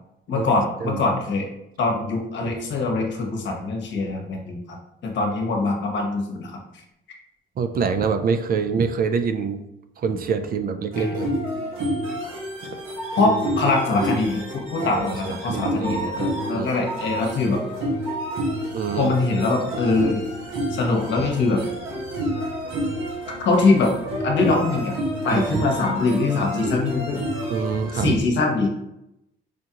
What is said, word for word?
เมื่อก่อนเมื่อก่อนเคยตอนยุคอเล็กเซอร์อเล็กเฟอร์กูสันก็เชียร์แมนยูครับแต่ตอนนี้บทบาทประมาณมูสุดแล้วครับเออแปลกนะแบบไม่เคยไม่เคยได้ยินคนเชียร์ทีมแบบเล็กๆเลยเพราะพลังสารคดีพูดตามตรงกันเพราะสารคดีเนี่ยแล้วก็เลยเออแล้วคือแบบพอมันเห็นแล้วเออสนุกแล้วก็คือแบบเขาที่แบบอันเดอร์ด็อกนี่ไงไต่ขึ้นมาสามลีกได้สามซีซั่นสี่ซีซั่นดี